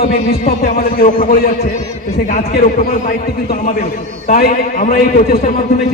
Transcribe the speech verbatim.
নিষ্পত্তি আমাদেরকে রক্ষা করে যাচ্ছে, সেই গাছকে রক্ষা করার দায়িত্ব কিন্তু আমাদের। তাই আমরা এই প্রচেষ্টার মাধ্যমে